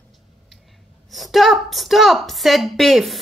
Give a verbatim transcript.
"Stop, stop," said Biff.